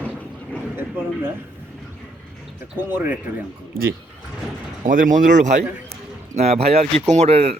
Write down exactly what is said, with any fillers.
এরপর আমরা কোমরের একটা ব্যায়াম করব। জি, আমাদের মঞ্জুরুল ভাই ভাই আর কি কোমরের